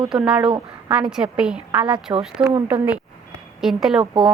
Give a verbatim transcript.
అవుతున్నాడు అని చెప్పి అలా చూస్తూ ఉంటుంది. ఇంతలోపు